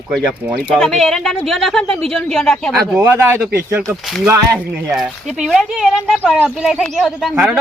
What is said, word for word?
કોઈ જા પાણી પાવ તમે એરંડાનું ધ્યાન રાખો ને તમે બીજોનું ધ્યાન રાખ્યા આ ગોવા જાય તો સ્પેશિયલ કપ પીવા આયા કે નહીં આયા તે પીવડાવજો એરંડા પર પેલા થઈ જાય તો તમે